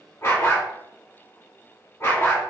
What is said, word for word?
(no speech)